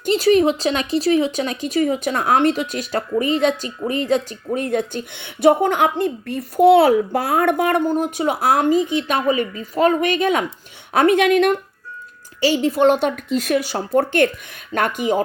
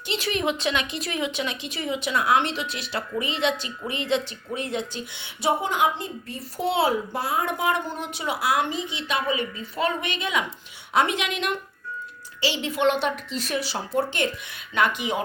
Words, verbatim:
কিছুই হচ্ছে না কিছুই হচ্ছে না কিছুই হচ্ছে না আমি তো চেষ্টা করেই যাচ্ছি করেই যাচ্ছি করেই যাচ্ছি যখন আপনি বিফল বারবার মনে হচ্ছিল আমি কি তাহলে বিফল হয়ে গেলাম। আমি জানি না এই বিফলতাটা কিসের সম্পর্কের, নাকি